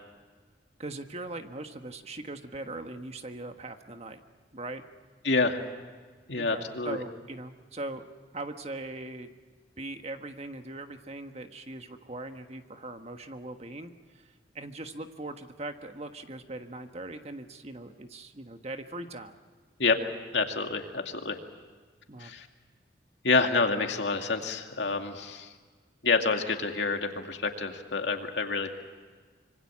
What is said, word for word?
Because if you're like most of us, she goes to bed early and you stay up half the night, right? Yeah. Yeah, Yeah. absolutely. So, you know, so I would say be everything and do everything that she is requiring of you for her emotional well-being. And just look forward to the fact that look, she goes to bed at nine thirty, then it's, you know, it's, you know, daddy free time. Yep, absolutely, absolutely. Wow. Yeah, no, that makes a lot of sense. Um, yeah, it's always good to hear a different perspective, but I, r- I really